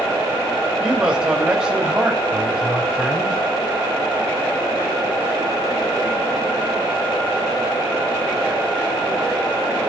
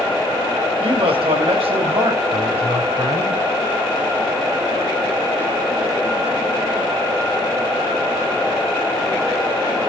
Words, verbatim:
You must have an excellent heart, Lieutenant Kearney.